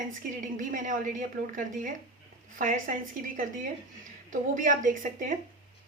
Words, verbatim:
Science की reading भी मैंने ऑलरेडी अपलोड कर दी है, फायर साइंस की भी कर दी है, तो वो भी आप देख सकते हैं।